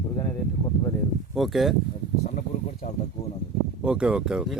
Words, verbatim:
పురుగు అనేది కొత్తగా లేదు. ఓకే. సన్న పురుగు కూడా చాలా తక్కువ ఉన్నది. Okay okay okay.